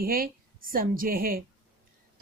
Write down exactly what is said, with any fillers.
है, समझे है।